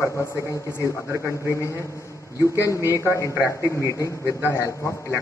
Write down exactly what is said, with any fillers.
purpose से कहीं किसी अदर कंट्री में है, you can make a interactive meeting with the help of